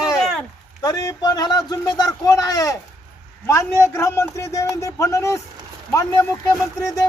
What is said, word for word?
तरी पण ह्याला जिम्मेदार कोण आहे? माननीय गृहमंत्री देवेंद्र फडणवीस, माननीय मुख्यमंत्री देवेंद्र